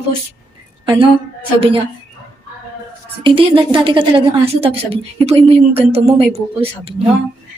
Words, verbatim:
Tapos, ano, sabi niya, hindi, dati ka talagang aso. Tapos sabi niya, hipuin mo yung ganito mo, may bukol, sabi niya.